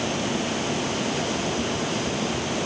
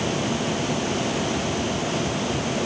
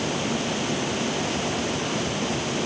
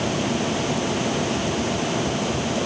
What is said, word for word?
(no speech)